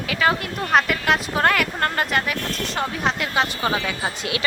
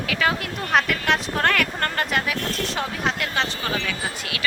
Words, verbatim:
এটাও কিন্তু হাতের কাজ করা। এখন আমরা যা দেখাচ্ছি সবই হাতের কাজ করা দেখাচ্ছি। এটা